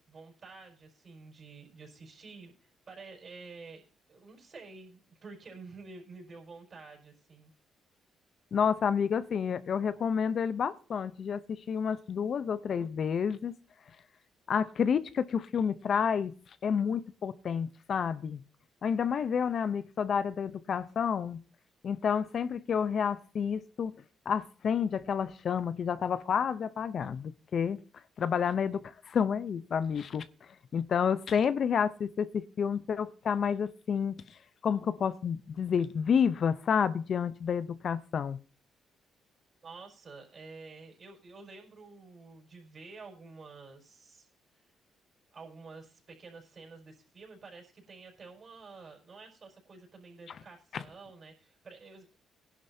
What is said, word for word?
vontade, assim, de, de assistir, para, é, eu não sei porque me, me deu vontade, assim. Nossa, amiga, assim, eu recomendo ele bastante. Já assisti umas duas ou três vezes. A crítica que o filme traz é muito potente, sabe? Ainda mais eu, né, amiga, que sou da área da educação. Então, sempre que eu reassisto, acende aquela chama que já estava quase apagada, porque trabalhar na educação é isso, amigo. Então, eu sempre reassisto esse filme para eu ficar mais assim, como que eu posso dizer, viva, sabe, diante da educação. Nossa, é, eu, eu lembro de ver algumas algumas pequenas cenas desse filme. Parece que tem até uma, não é só essa coisa também da educação, né? Pra- eu-